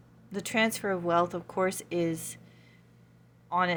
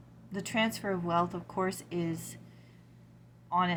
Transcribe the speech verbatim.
the transfer of wealth, of course, is on